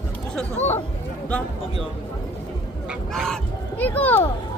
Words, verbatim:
부셔서 놔 거기요. 이거